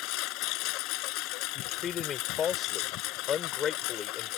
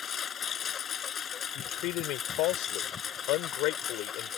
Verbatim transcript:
You treated me falsely, ungratefully, and